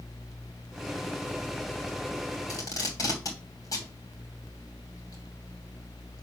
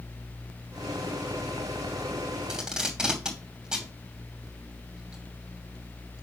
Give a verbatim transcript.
(no speech)